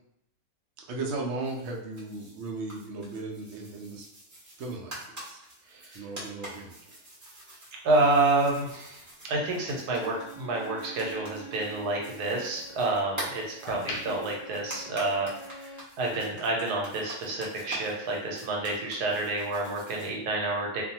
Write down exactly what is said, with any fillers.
I guess how long have you really, you know, been in, in, in this feeling like this? You know, you know, um, I think since my work my work schedule has been like this, um, it's probably felt like this. Uh, I've been I've been on this specific shift, like this Monday through Saturday, where I'm working eight nine hour day